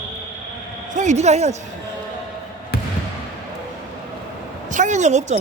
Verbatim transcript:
상이 네가 해야지. 창현이 형 없잖아.